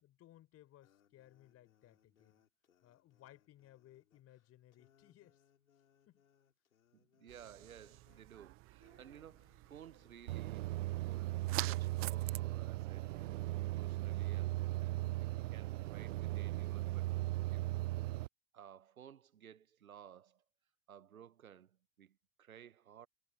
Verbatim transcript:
Don't ever scare me like that again. Uh, wiping away imaginary tears. Yeah, yes, they do. And you know, phones really switch off as I emotionally and mentally. Like you can fight with anyone, but if our phones gets lost or broken, we cry hard.